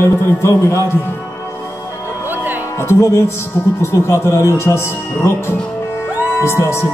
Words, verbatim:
Je to tady velmi rádi. A tuhle věc, pokud posloucháte Radio Čas, rok, vy jste asi